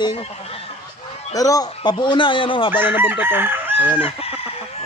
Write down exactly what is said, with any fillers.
Pero pabuo na, ayan o, haba na ng buntot o. Ayan o.